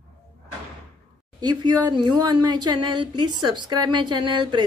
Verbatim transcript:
If you are new on my channel, please subscribe my channel.